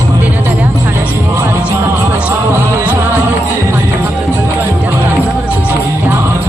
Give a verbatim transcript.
देण्यात आल्या. ठाण्यास पाण्याची काही वर्षापूर्वी योजना आली होती, मात्र हा प्रकल्प अद्याप कागदावरच असून त्या